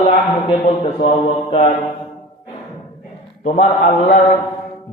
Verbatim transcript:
আনহুকে বলতেছো আবু বকর তোমার আল্লাহর